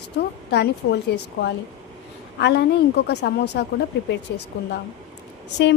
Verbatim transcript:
చేస్తూ దాన్ని ఫోల్డ్ చేసుకోవాలి. అలానే ఇంకొక సమోసా కూడా ప్రిపేర్ చేసుకుందాం. సేమ్